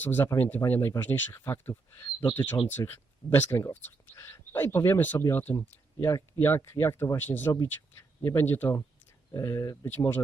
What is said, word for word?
sposób zapamiętywania najważniejszych faktów dotyczących bezkręgowców. No i powiemy sobie o tym, jak, jak, jak to właśnie zrobić. Nie będzie to być może